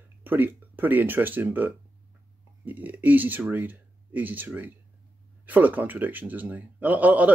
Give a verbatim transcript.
Pretty, pretty interesting, but easy to read. Easy to read. Full of contradictions, isn't he? I, I, I don't